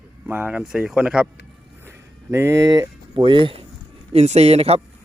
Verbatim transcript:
มากันสี่คนนะครับนี่ปุ๋ยอินทรีย์นะครับ